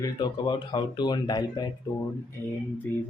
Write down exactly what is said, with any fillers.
We'll talk about how to on dial pad tone, aim, wave